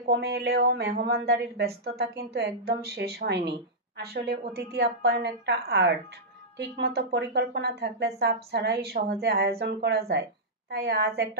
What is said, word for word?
কমে এলেও মেহমানদারির ব্যস্ততা কিন্তু একদম শেষ হয়নি। আসলে অতিথি আপ্যায়ন একটা আর্ট। ঠিকমতো পরিকল্পনা থাকলে চাপ ছাড়াই সহজে আয়োজন করা যায়। তাই আজ একটা